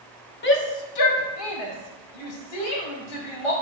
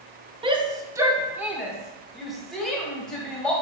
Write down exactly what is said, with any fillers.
Mister Enos, you seem to be lost.